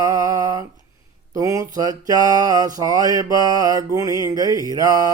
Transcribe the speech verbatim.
ਤੂੰ ਸੱਚਾ ਸਾਹਿਬ ਗੁਣੀ ਗਹਿਰਾ।